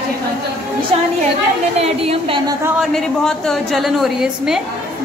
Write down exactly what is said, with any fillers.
निशानी है कि मैंने एडीएम पहना था और मेरी बहुत जलन हो रही है इसमें।